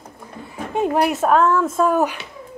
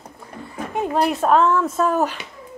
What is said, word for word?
Anyways, um, so